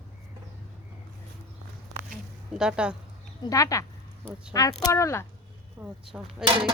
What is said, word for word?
data data আচ্ছা আর করলা আচ্ছা